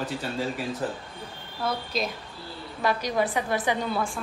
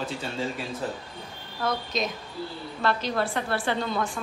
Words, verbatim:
પછી Chandel cancel. Okay, બાકી વરસાદ વરસાદનું મોસમ